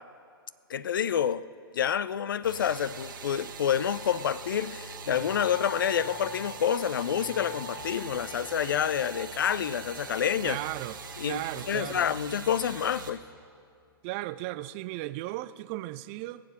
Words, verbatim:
¿Qué te digo? Ya en algún momento, o sea, se pu- pu- podemos compartir de alguna u otra manera, ya compartimos cosas, la música la compartimos, la salsa allá de, de Cali, la salsa caleña, Claro, y claro, entonces, o claro. sea, muchas cosas más, pues. Claro, claro, sí, mira, yo estoy convencido